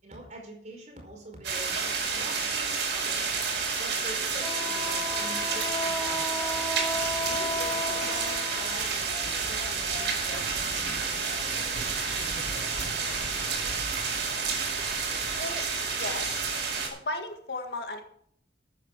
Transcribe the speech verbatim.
You know, education also builds not just skills, but perspective and perspective. Youth is all about awareness, especially in sports. Well, yes, combining formal and